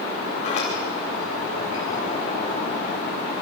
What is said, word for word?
(no speech)